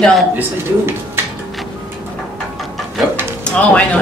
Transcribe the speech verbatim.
No. Yes, I do. Yep. Oh, I know.